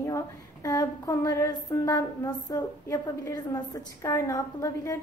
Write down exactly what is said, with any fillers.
Bu konular arasından nasıl yapabiliriz, nasıl çıkar, ne yapılabilir?